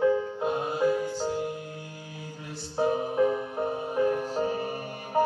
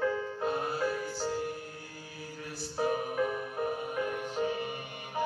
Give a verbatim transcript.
I see the stars.